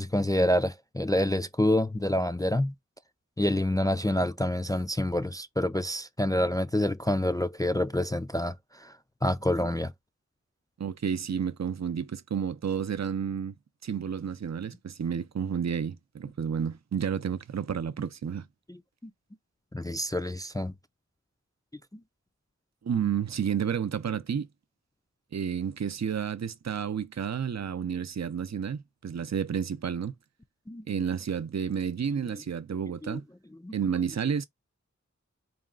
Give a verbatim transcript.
considerar el, el escudo de la bandera y el himno nacional también son símbolos, pero pues generalmente es el cóndor lo que representa a Colombia. Ok, sí, me confundí, pues como todos eran símbolos nacionales, pues sí me confundí ahí, pero pues bueno, ya lo tengo claro para la próxima. Listo, listo. Mm, siguiente pregunta para ti. ¿En qué ciudad está ubicada la Universidad Nacional? Pues la sede principal, ¿no? ¿En la ciudad de Medellín, en la ciudad de Bogotá, en Manizales